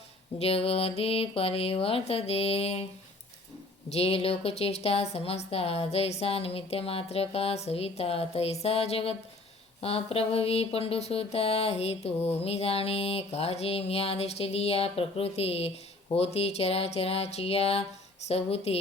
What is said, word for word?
जगदी परिवर्तते। जे लोक चेष्टा समजता, जैसा निमित्त मात्र का सविता, तैसा जगत अप्रभवी पंडुसुता। हे तो मी जाणे काजे मी आदिष्टली या प्रकृती, होती चराचराची या सबुती।